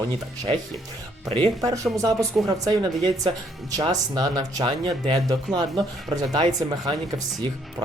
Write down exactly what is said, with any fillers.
та Чехії. При першому запуску гравцеві надається час на навчання, де докладно розглядається механіка всіх